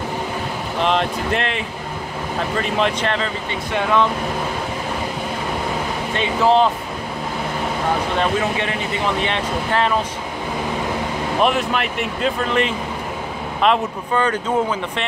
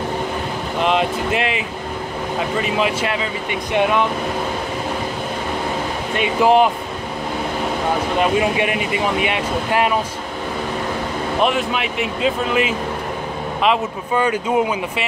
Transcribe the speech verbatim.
Uh, today, I pretty much have everything set up, taped off, uh, so that we don't get anything on the actual panels. Others might think differently. I would prefer to do it when the fan